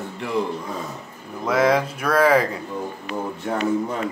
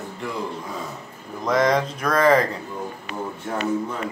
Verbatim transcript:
Dude, huh? The Last Dragon. Little, little Johnny Monday.